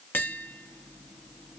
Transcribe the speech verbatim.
(no speech)